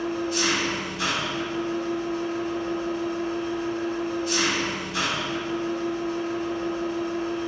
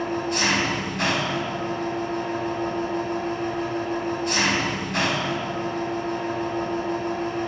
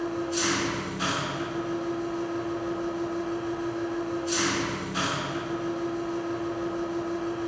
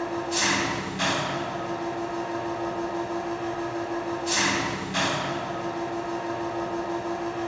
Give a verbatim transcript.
(no speech)